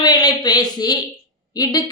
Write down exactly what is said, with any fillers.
வேளை பேசி இடுக்கு